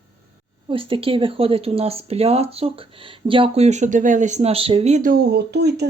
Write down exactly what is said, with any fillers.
Ось такий виходить у нас пляцок. Дякую, що дивились наше відео. Готуйте.